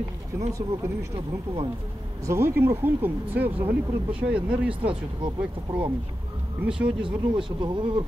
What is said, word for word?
Фінансового економічного обґрунтування. За великим рахунком, це взагалі передбачає не реєстрацію такого проєкту в парламенті. І ми сьогодні звернулися до голови Верховної